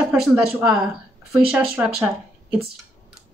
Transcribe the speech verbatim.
person that you are, facial structure, it's